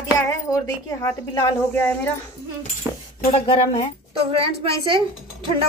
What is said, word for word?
दिया है और देखिए हाथ भी लाल हो गया है मेरा, थोड़ा गर्म है। तो फ्रेंड्स मैं इसे ठंडा